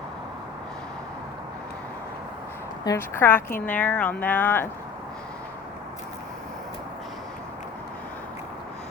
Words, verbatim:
There's cracking there on that.